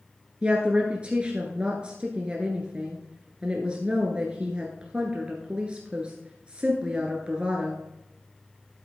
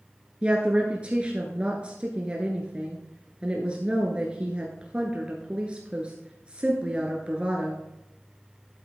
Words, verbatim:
He had the reputation of not sticking at anything, and it was known that he had plundered a police post simply out of bravado.